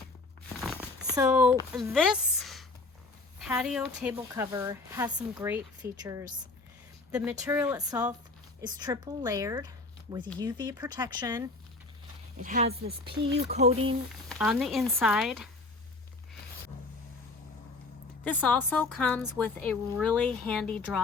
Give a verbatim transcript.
So this patio table cover has some great features. The material itself is triple layered with U V protection. It has this P U coating on the inside. This also comes with a really handy drop.